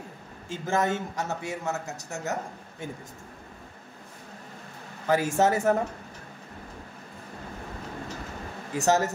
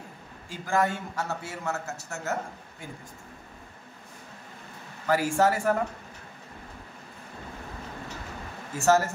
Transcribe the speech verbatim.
ఇబ్రాహీం అన్న పేరు మనకు ఖచ్చితంగా వినిపిస్తుంది. మరి ఈసా అలైహిస్సలాం ఈసా అలైహిస్సలాం